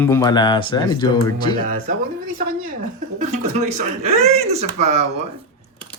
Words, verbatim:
Bumalasa ni Georgie. Bumalasa. Kunin mo na isa kanya. Kunin ko na isa kanya. Ay, nasa pawan.